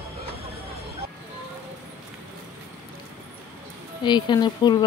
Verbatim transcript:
এইখানে ফুল